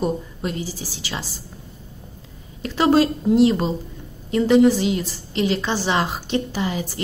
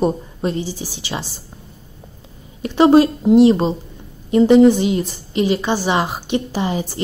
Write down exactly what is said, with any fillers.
вы видите сейчас. И кто бы ни был, индонезиец или казах, китаец,